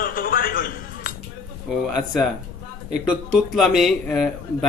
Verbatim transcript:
ও আচ্ছা, একটু তুতলামি